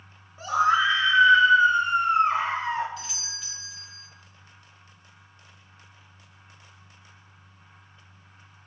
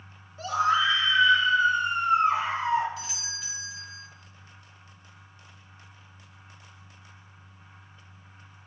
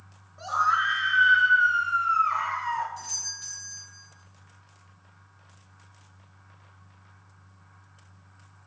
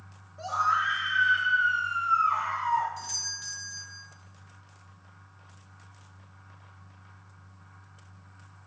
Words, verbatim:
(no speech)